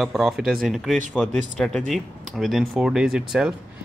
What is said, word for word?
The profit has increased for this strategy within four days itself.